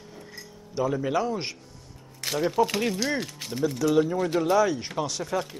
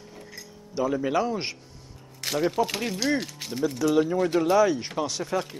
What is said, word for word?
dans le mélange. Je n'avais pas prévu de mettre de l'oignon et de l'ail. Je pensais faire